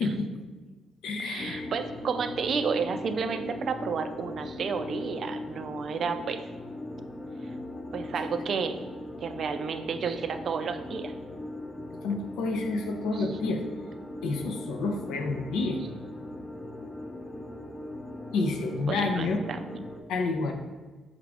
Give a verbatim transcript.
Pues como te digo, era simplemente para probar una teoría, no era pues, pues algo que, que realmente yo hiciera todos los días. Tampoco hice eso todos los días. Eso solo fue un día. Hice un Pues no daño está bien. al igual